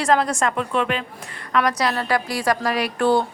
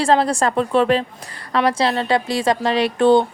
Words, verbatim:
Please আমাকে support করবে। আমার চ্যানেলটা প্লিজ আপনারা একটু